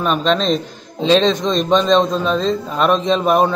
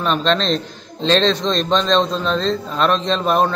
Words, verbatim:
కానీ లేడీస్కు ఇబ్బంది అవుతుంది. అది ఆరోగ్యాలు బాగుండాలి.